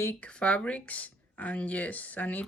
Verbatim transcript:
fabrics, and yes, I need